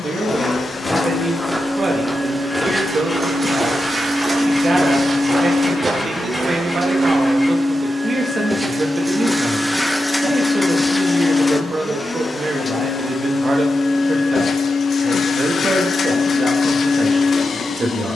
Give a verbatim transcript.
Part of pretty fast. Very third step is our concentration.